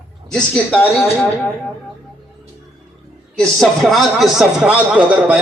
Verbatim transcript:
जिसकी तारीख के सफहात के सफहात को अगर